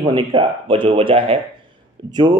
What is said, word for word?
होने का वजह वजह है जो